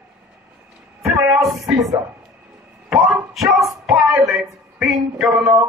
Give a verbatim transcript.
Tiberius Caesar, Pontius Pilate being governor